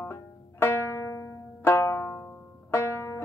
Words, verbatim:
(no speech)